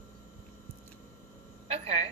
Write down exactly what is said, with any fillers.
Okay.